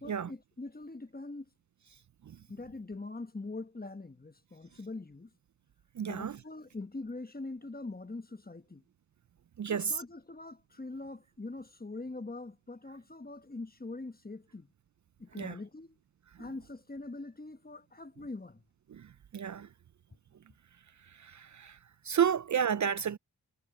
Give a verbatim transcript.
But Yeah. it literally depends that it demands more planning, responsible use, and Yeah. full integration into the modern society. So it's Yes. not just about thrill of, you know, soaring above, but also about ensuring safety, Yeah. equality, and sustainability for everyone. Yeah. So yeah, that's a